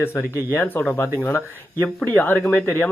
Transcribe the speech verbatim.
வரைக்கும் ஏன்னு சொல்ற பாத்தீங்கன்னா எப்படி யாருக்குமே தெரியாம